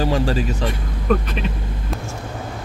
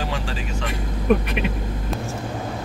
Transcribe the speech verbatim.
ईमानदारी के साथ। ओके